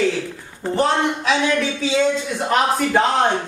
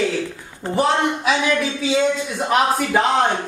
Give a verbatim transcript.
one N A D P H is oxidized.